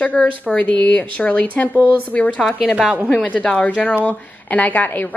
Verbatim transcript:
sugars for the Shirley Temples we were talking about when we went to Dollar General, and I got a